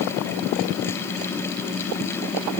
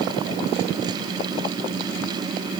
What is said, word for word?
(no speech)